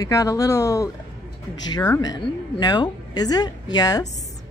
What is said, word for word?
We got a little German. No? Is it? Yes.